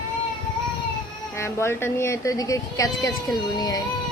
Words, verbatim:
হ্যাঁ বলটা নিয়ে তো এদিকে ক্যাচ ক্যাচ খেলবো নিয়ে।